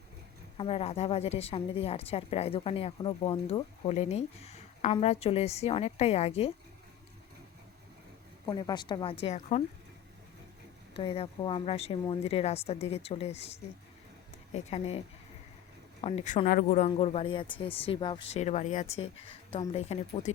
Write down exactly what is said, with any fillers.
আমরা রাধা বাজারের সামনে দিয়ে হাঁটছি, আর প্রায় দোকানে এখনও বন্ধ খোলেনি। আমরা চলে এসেছি অনেকটাই আগে, পৌনে পাঁচটা বাজে এখন। তো এই দেখো আমরা সেই মন্দিরের রাস্তার দিকে চলে এসেছি। এখানে অনেক সোনার গৌরাঙ্গর বাড়ি আছে, শ্রী বাপসের বাড়ি আছে। তো আমরা এখানে প্রতি